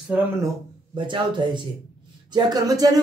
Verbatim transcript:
શ્રમનો બચાવ થાય છે. જ્યાં કર્મચારીઓ